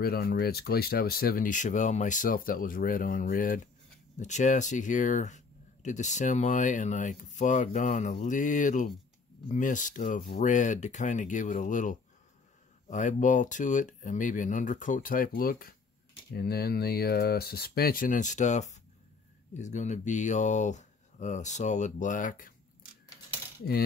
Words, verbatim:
Red on red. At least I have a seventy Chevelle myself that was red on red. The chassis here, did the semi, and I fogged on a little mist of red to kind of give it a little eyeball to it, and maybe an undercoat type look. And then the uh, suspension and stuff is going to be all uh, solid black. And